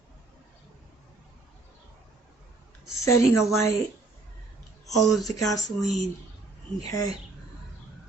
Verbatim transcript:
Setting alight all of the gasoline. Okay.